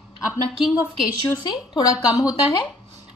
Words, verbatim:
अपना king of cashew से थोड़ा कम होता है